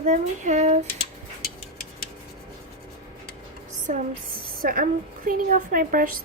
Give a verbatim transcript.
Then we have some, so I'm cleaning off my brush